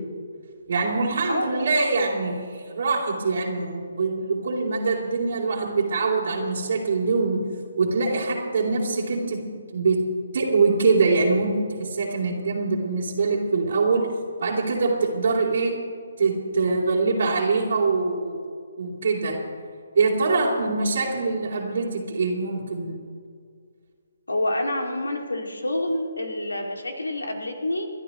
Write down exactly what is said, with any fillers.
يعني والحمد لله يعني راحت يعني لكل مدى الدنيا. الواحد بيتعود على المشاكل دي وتلاقي حتى نفسك انت بتقوي كده، يعني ممكن تحسيها كانت جامده بالنسبه لك في الاول، بعد كده بتقدري ايه تتغلبي عليها وكده. يا ترى المشاكل اللي قابلتك ايه ممكن؟ هو انا عموما في الشغل المشاكل اللي قابلتني